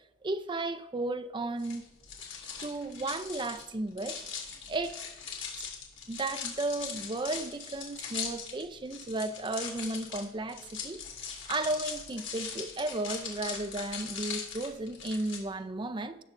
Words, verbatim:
If I hold on to one lasting wish, it's that the world becomes more patient with our human complexity, allowing people to evolve rather than be frozen in one moment.